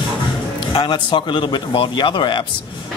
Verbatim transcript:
And let's talk a little bit about the other apps